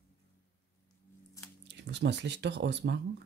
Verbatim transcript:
Ich muss mal das Licht doch ausmachen.